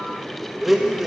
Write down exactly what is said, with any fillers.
This